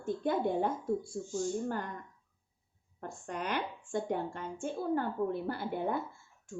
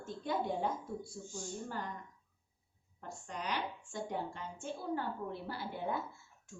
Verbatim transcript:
tiga adalah tujuh puluh lima persen, sedangkan C U enam puluh lima adalah